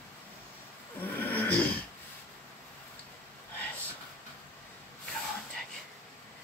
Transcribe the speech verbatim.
(no speech)